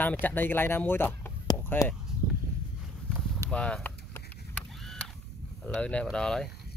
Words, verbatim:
mình chặn đây cái này nam muối tỏ ok và lời này vào đó đấy